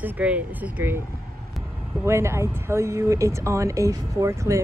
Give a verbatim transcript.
This is great. This is great. When I tell you it's on a forklift.